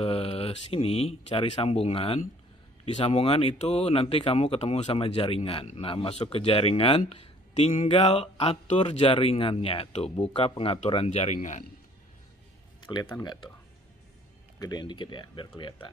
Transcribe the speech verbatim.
sini, cari sambungan. Di sambungan itu nanti kamu ketemu sama jaringan. Nah, masuk ke jaringan, tinggal atur jaringannya. Tuh, buka pengaturan jaringan. Kelihatan nggak tuh? Gedein dikit ya, biar kelihatan.